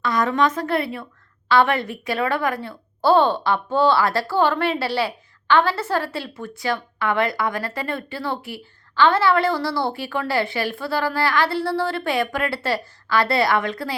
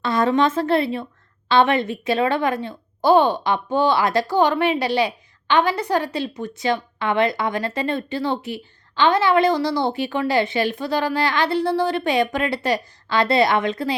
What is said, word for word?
ആറുമാസം കഴിഞ്ഞു. അവൾ വിക്കലോടെ പറഞ്ഞു. ഓ, അപ്പോ അതൊക്കെ ഓർമ്മയുണ്ടല്ലേ? അവന്റെ സ്വരത്തിൽ പുച്ഛം. അവൾ അവനെ തന്നെ ഉറ്റുനോക്കി. അവൻ അവളെ ഒന്ന് നോക്കിക്കൊണ്ട് ഷെൽഫ് തുറന്ന് അതിൽ നിന്ന് ഒരു പേപ്പർ എടുത്ത് അത് അവൾക്ക്